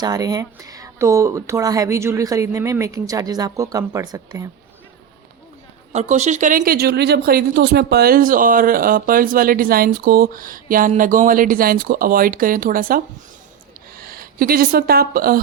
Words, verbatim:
चाह रहे हैं तो थोड़ा हैवी ज्वेलरी ख़रीदने में मेकिंग चार्जेस आपको कम पड़ सकते हैं। और कोशिश करें कि ज्वेलरी जब ख़रीदें तो उसमें पर्ल्स और पर्ल्स वाले डिज़ाइंस को या नगों वाले डिज़ाइंस को अवॉइड करें थोड़ा सा, क्योंकि जिस वक्त आप